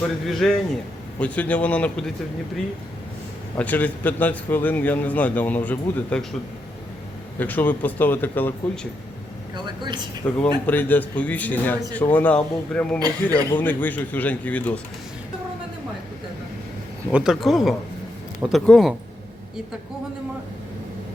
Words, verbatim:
передвіження. Ось сьогодні вона знаходиться в Дніпрі, а через п'ятнадцять хвилин я не знаю, де вона вже буде. Так що, якщо ви поставите колокольчик, колокольчик. то вам прийде сповіщення, що вона або в прямому ефірі, або в них вийшов свіженький відос. Вона немає у тебе. Отакого? Отакого? І такого немає.